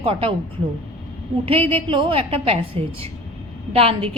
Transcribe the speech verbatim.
কটা উঠলো, উঠেই দেখলো একটা প্যাসেজ, ডান দিকে